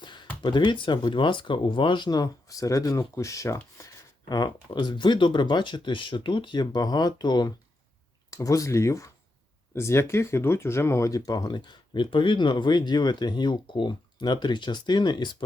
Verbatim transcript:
Подивіться, будь ласка, уважно всередину куща. Ви добре бачите, що тут є багато вузлів, з яких йдуть уже молоді пагони. Відповідно, ви ділите гілку на три частини і